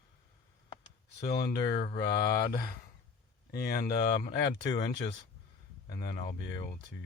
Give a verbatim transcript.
cylinder rod, and um, add two inches, and then I'll be able to